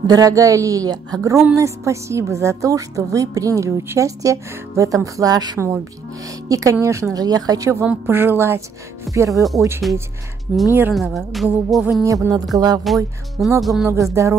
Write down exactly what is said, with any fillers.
Дорогая Лилия, огромное спасибо за то, что вы приняли участие в этом флешмобе. И, конечно же, я хочу вам пожелать в первую очередь мирного, голубого неба над головой, много-много здоровья.